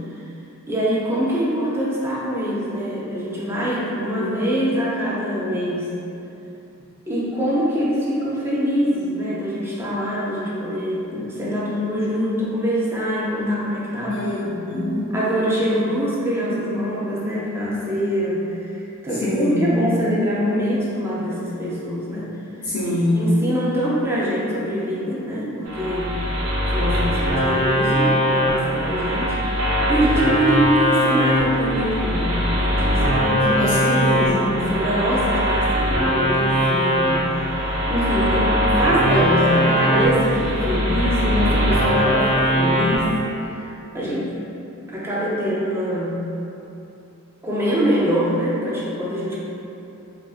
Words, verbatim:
E aí, como que é importante estar com eles, né? A gente vai uma vez a cada mês. E como que eles ficam felizes, né? Da gente estar lá, da gente poder sentar todo mundo junto, conversar e contar como é que tá a vida. Agora chegam duas crianças novas, né, pra nascer. Então, assim, como que é bom celebrar momentos do lado dessas pessoas, né? Sim. E ensinam tanto pra gente sobre vida, né? Porque foram as pessoas que passaram pra gente. E a gente não tem muito a ensinar e aprender também. Sobre a ciência, sobre a nossa relação. Enfim, faz bem, sabe? A cabeça fica feliz, a nossa pessoa fica feliz. A gente acaba tendo uma... comendo melhor, né? Porque acho que quando a gente